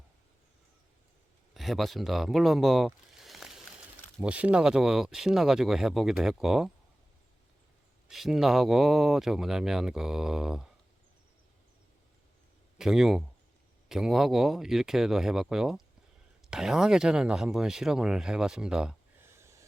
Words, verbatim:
해봤습니다. 물론 뭐, 뭐 신나가지고, 신나가지고 해보기도 했고, 신나하고, 저 뭐냐면, 그, 경유, 경유하고, 이렇게도 해봤고요. 다양하게 저는 한번 실험을 해봤습니다.